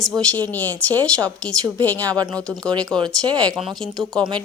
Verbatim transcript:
বসিয়ে নিয়েছে, সব কিছু ভেঙে আবার নতুন করে করছে। এখনও কিন্তু কমেন্ট